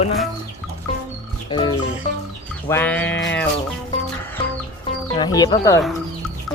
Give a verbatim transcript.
นะเออว้าวhiệp đó cơ